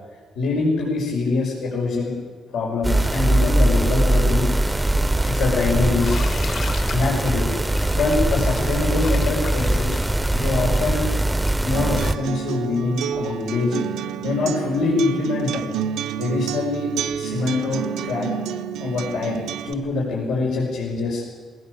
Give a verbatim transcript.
leading to the serious erosion problem and even the level of the drainage is naturally. While the sustainable methods they often not expensive meaning of village may not fully implement them. Additionally, cement road crack over time due to the temperature changes